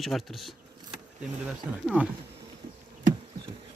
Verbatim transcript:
çıkartırız. Demiri versene. Al.